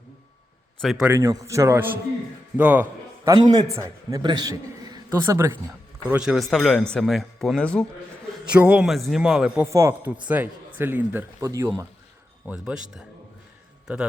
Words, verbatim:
Цей пареньок вчорашній. Да. Та ну не цей, не бреши. То все брехня. Коротше, виставляємося ми понизу. Чого ми знімали по факту цей циліндр підйома? Ось, бачите? Та-да.